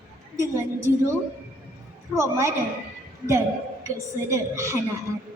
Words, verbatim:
Dengan judul Ramadan dan Kesederahanaan.